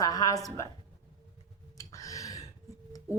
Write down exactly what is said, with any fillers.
her husband.